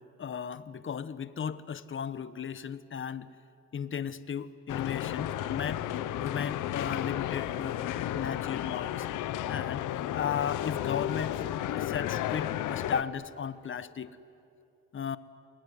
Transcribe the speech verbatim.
uh, because without a strong regulations and intensive innovations might remain uh, limited to natural norms. And uh, if governments set strict standards on plastic, uh,